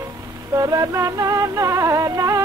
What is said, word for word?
na na na na